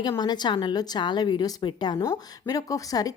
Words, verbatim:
ఇక మన ఛానల్లో చాలా వీడియోస్ పెట్టాను, మీరు ఒక్కొక్కసారి